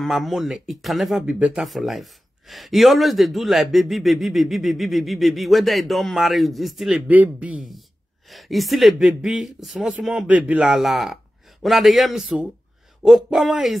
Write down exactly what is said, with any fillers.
mamone, it can never be better for life. He always they do like baby, baby, baby, baby, baby, baby. Whether he don't marry, he's still a baby. He's still a baby, small, small baby la la. When I hear me so, Okpama is